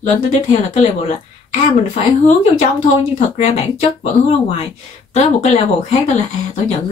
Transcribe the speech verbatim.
Lên tới tiếp theo là cái level là à mình phải hướng vô trong thôi, nhưng thật ra bản chất vẫn hướng ra ngoài. Tới một cái level khác đó là à tôi nhận